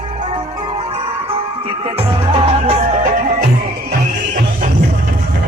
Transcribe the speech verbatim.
(no speech)